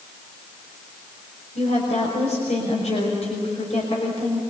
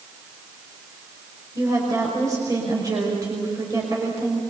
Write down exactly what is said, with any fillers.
You have doubtless been observed to forget everything?